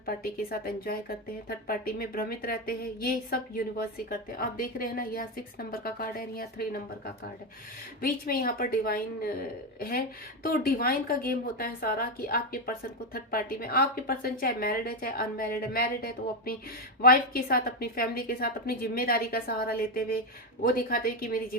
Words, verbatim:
Party के साथ enjoy करते हैं, थर्ड पार्टी में भ्रमित रहते हैं, ये सब यूनिवर्स ही करते हैं। आप देख रहे हैं ना, यहाँ सिक्स नंबर का कार्ड है, यहाँ थ्री नंबर का कार्ड है, बीच में यहाँ पर डिवाइन है। तो डिवाइन का गेम होता है सारा कि आपके पर्सन को थर्ड पार्टी में, आपके पर्सन चाहे मैरिड है चाहे अनमैरिड है, मैरिड है तो वो अपनी वाइफ के साथ, अपनी फैमिली के साथ अपनी जिम्मेदारी का सहारा लेते हुए वो दिखाते हैं कि मेरी